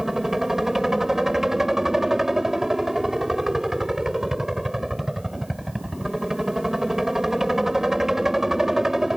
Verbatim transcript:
(no speech)